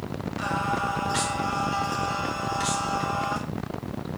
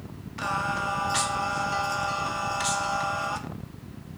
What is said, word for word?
(no speech)